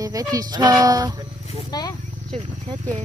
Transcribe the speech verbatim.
về thì chờ đấy chừng thế chị